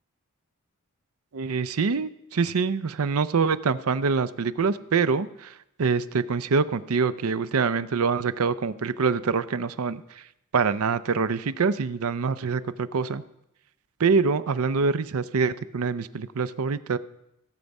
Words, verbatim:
Eh, sí, sí, sí, o sea, no soy tan fan de las películas, pero este, coincido contigo que últimamente lo han sacado como películas de terror que no son para nada terroríficas y dan más risa que otra cosa. Pero hablando de risas, fíjate que una de mis películas favoritas